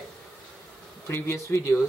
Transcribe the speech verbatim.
previous videos,